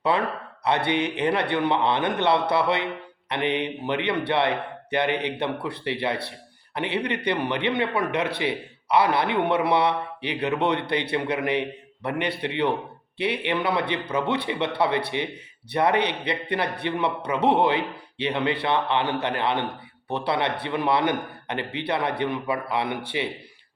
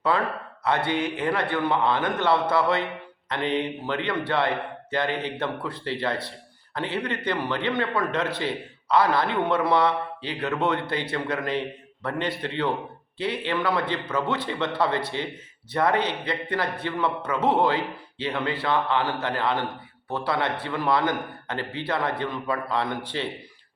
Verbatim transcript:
પણ આજે એના જીવનમાં આનંદ લાવતા હોય અને મરિયમ જાય ત્યારે એકદમ ખુશ થઈ જાય છે. અને એવી રીતે મરિયમને પણ ડર છે, આ નાની ઉંમરમાં એ ગર્ભવતી થઈ છે એમ કરીને બંને સ્ત્રીઓ કે એમનામાં જે પ્રભુ છે બતાવે છે. જ્યારે એક વ્યક્તિના જીવનમાં પ્રભુ હોય એ હંમેશા આનંદ અને આનંદ, પોતાના જીવનમાં આનંદ અને બીજાના જીવનમાં પણ આનંદ છે.